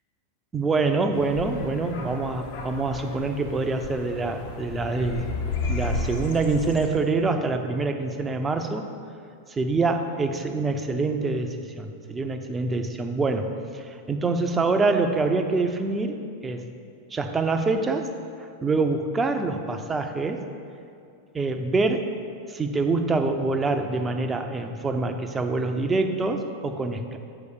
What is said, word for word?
Bueno, bueno, bueno, vamos a, vamos a suponer que podría ser de la, de la, de la segunda quincena de febrero hasta la primera quincena de marzo. Sería ex, una excelente decisión, sería una excelente decisión. Bueno, entonces ahora lo que habría que definir es, ya están las fechas, luego buscar los pasajes, eh, ver si te gusta volar de manera, en forma que sea vuelos directos o con escala.